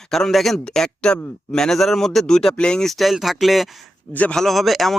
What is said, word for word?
কারণ দেখেন একটা ম্যানেজারের মধ্যে দুইটা প্লেয়িং স্টাইল থাকলে যে ভালো হবে এমন